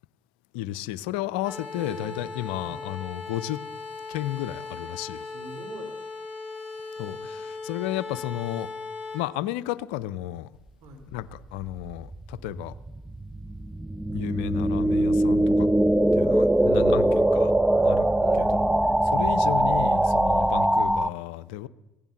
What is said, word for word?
いるし、それを合わせてだいたい今あのごじゅっけんぐらいあるらしいよ。そうそれがやっぱそのまあアメリカとかでもなんかあの例えば有名なラーメン屋さんとかっていうのはな何軒かあるけど、それ以上にそのバンクーバーでは